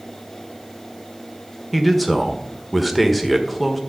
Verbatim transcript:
He did so, with Stacy at close